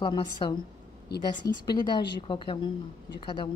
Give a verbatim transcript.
exclamação e da sensibilidade de qualquer um, de cada um.